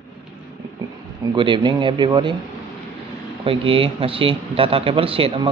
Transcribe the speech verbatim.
Good evening everybody. Koigi ngasi data cable set